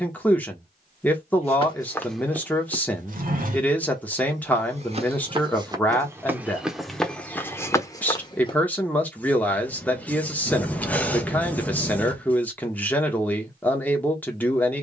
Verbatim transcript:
Conclusion. If the law is the minister of sin, it is at the same time the minister of wrath and death. A person must realize that he is a sinner, the kind of a sinner who is congenitally unable to do any